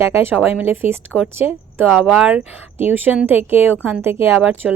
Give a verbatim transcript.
টাকায় সবাই মিলে ফিস্ট করছে। তো আবার টিউশন থেকে ওখান থেকে আবার চলে